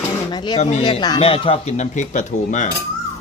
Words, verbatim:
เห็นไหมเรียกลูกเรียกหลานแม่ชอบกินน้ำพริกปลาทูมาก